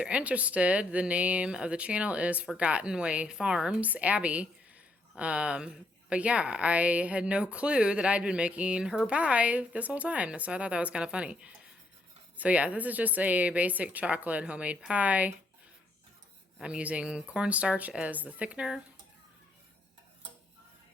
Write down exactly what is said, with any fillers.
If you're interested, the name of the channel is Forgotten Way Farms, Abby. Um, but yeah, I had no clue that I'd been making her buy this whole time, so I thought that was kind of funny. So yeah, this is just a basic chocolate homemade pie. I'm using cornstarch as the thickener.